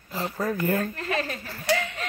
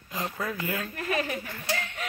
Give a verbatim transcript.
Apa dia?